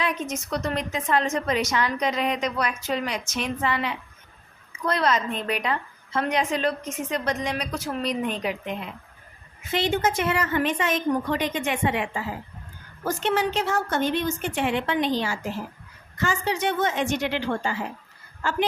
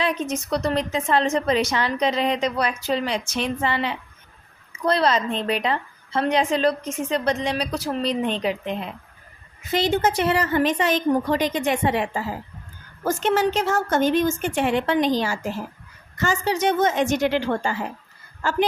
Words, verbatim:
है कि जिसको तुम इतने सालों से परेशान कर रहे थे वो एक्चुअल में अच्छे इंसान है। कोई बात नहीं बेटा, हम जैसे लोग किसी से बदले में कुछ उम्मीद नहीं करते हैं। फ़रीदू का चेहरा हमेशा एक मुखौटे के जैसा रहता है। उसके मन के भाव कभी भी उसके चेहरे पर नहीं आते हैं, खासकर जब वो एजिटेटेड होता है। अपने